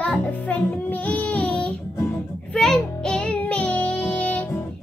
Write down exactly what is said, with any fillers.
got a friend in me. Friend in me.